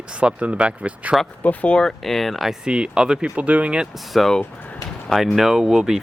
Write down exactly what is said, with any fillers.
slept in the back of his truck before, and I see other people doing it, so I know we'll be